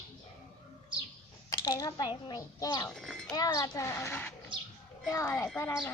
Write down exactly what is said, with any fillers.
ใส่เข้าไปในแก้วแก้วเราจะแก้วอะไรก็ได้นะ